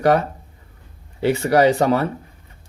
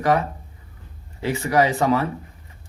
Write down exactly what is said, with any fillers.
का एक्स का ऐसा मान